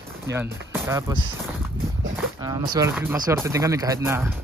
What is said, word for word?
Yan. Tapos uh, maswerte, maswerte din kami kahit na